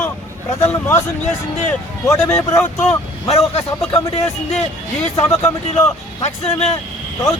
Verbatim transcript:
ప్రజలను మోసం చేసింది కూటమి ప్రభుత్వం. మరి ఒక సబ్ కమిటీ వేసింది. ఈ సబ్ కమిటీలో తక్షణమే ప్రభుత్వం